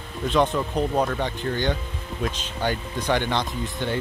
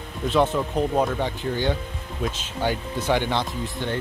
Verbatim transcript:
There's also a cold water bacteria, which I decided not to use today